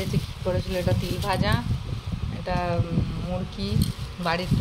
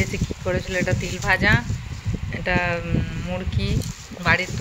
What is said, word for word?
এসে কি করেছিল, এটা তিল ভাজা, এটা মুরগি বাড়ির